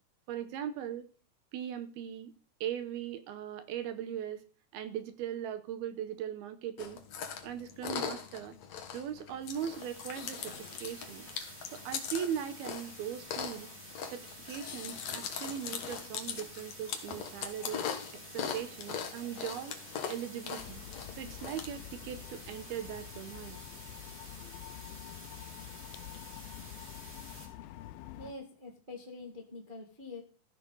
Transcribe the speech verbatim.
For example, P M P, A V, uh, A W S, and digital uh, Google Digital Marketing, and the Scrum Master roles almost require the certification. So I feel like in those fields, certifications actually make a strong differences in the salary, expectations, and job eligibility. So it's like a ticket to enter that domain. Yes, especially in technical field.